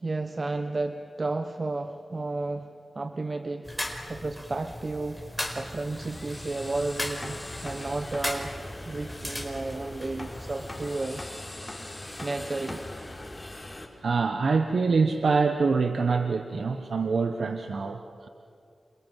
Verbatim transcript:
Yes, and that of uh, uh, optimistic perspective of friendship is evolving and not uh, reaching uh, only substitute naturally. Uh, I feel inspired to reconnect with you know some old friends now.